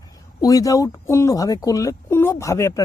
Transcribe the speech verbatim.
without অন্যভাবে করলে কোনোভাবে আপনার